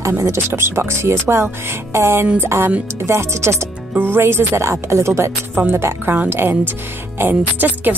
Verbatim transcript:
um, in the description box for you as well. And um, that just raises that up a little bit from the background and and just gives